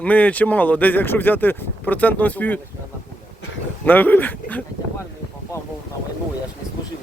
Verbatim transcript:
ми чимало, десь якщо взяти процентну спів... На